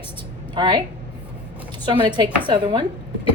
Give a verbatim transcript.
All right, so I'm going to take this other one